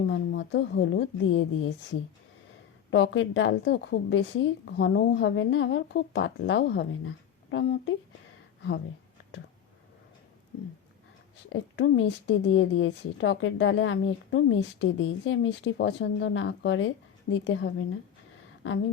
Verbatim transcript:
পরিমাণ মতো হলুদ দিয়ে দিয়েছি। টকের ডাল তো খুব বেশি ঘনও হবে না, আবার খুব পাতলাও হবে না, মোটামুটি হবে। একটু একটু মিষ্টি দিয়ে দিয়েছি। টকের ডালে আমি একটু মিষ্টি দিই, যে মিষ্টি পছন্দ না করে দিতে হবে না। আমি